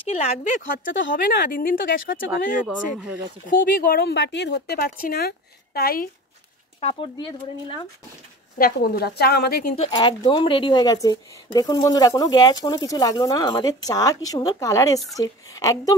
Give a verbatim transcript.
কি লাগবে, খরচা তো হবে না, দিন দিন তো গ্যাস খরচা কমে যাচ্ছে। খুবই গরম বাটি, ধরতে পারছি না, তাই কাপড় দিয়ে ধরে নিলাম। দেখো বন্ধুরা, চা আমাদের কিন্তু একদম রেডি হয়ে গেছে। দেখুন বন্ধুরা, কোনো গ্যাস কোনো কিছু লাগলো না, আমাদের চা কি সুন্দর কালার এসছে, একদম